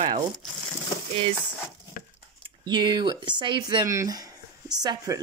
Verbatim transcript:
well is you save them separately.